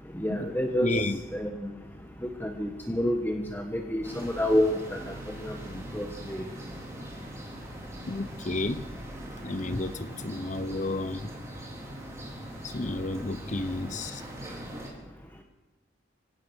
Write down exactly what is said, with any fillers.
Yeah, let's Yeah. just um, look at the tomorrow games and maybe some other ones that are coming up in Thursday. Okay. Let me go to tomorrow. Tomorrow bookings.